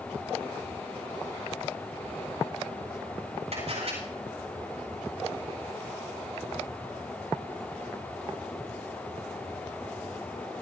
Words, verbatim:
(no speech)